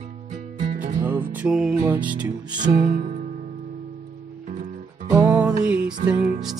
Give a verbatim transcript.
Love too much too soon. All these things